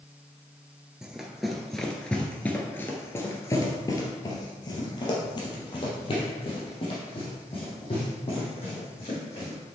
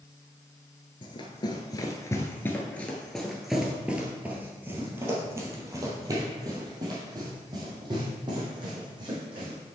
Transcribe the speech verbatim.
(no speech)